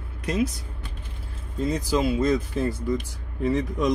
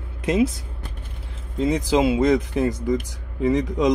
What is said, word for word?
things. You need some weird things, dudes. You need a